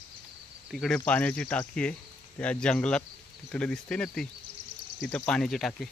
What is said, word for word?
तिकडे पाण्याची टाकी आहे, त्या जंगलात तिकडे दिसते ना ती, तिथं पाण्याची टाकी.